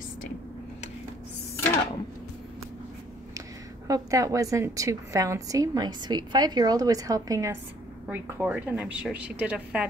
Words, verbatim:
interesting. So, hope that wasn't too bouncy. My sweet five-year-old was helping us record, and I'm sure she did a fabulous